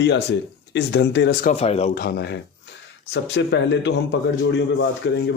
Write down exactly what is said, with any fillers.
बढ़िया से इस धनतेरस का फ़ायदा उठाना है। सबसे पहले तो हम पकड़ जोड़ियों पे बात करेंगे।